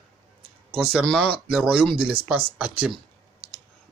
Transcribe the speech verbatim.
concernant les royaumes de l'espace Achem.